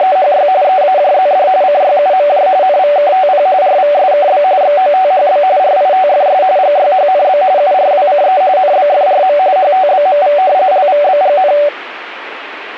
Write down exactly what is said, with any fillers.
(no speech)